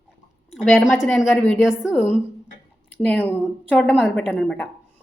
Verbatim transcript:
వీరమాచినేని గారి వీడియోస్ నేను చూడడం మొదలుపెట్టాను అనమాట.